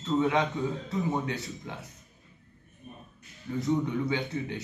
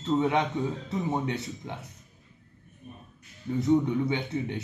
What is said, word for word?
trouveras que tout le monde est sur place. Le jour de l'ouverture des